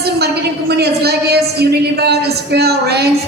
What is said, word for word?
Marketing company as like as Unilever, S P L, Ranks,